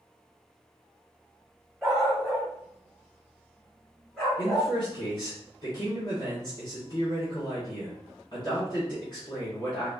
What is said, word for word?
In the first case, the kingdom of ends is a theoretical idea, adopted to explain what